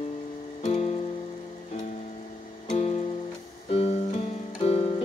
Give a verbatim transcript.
(no speech)